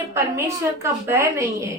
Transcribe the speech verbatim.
परमेश्वर का भय नहीं है,